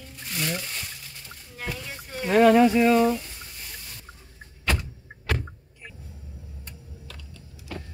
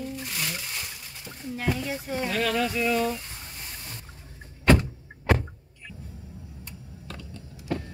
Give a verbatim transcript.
네. 안녕히 계세요. 네, 안녕하세요.